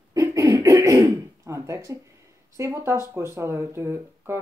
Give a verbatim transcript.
Anteeksi. Sivutaskuissa löytyy